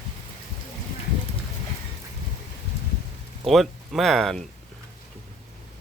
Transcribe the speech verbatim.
โอ้ยมา